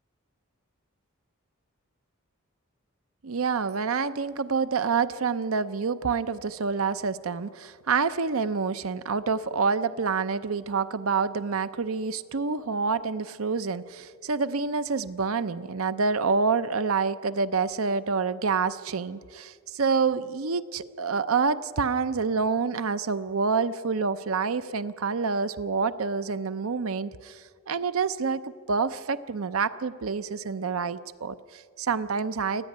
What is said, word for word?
Yeah, when I think about the Earth from the viewpoint of the solar system, I feel emotion. Out of all the planet we talk about, the Mercury is too hot and frozen, so the Venus is burning. Another, or like the desert or a gas chain. So each uh, Earth stands alone as a world full of life and colors, waters, and the movement. And it is like a perfect miracle places in the right spot. Sometimes I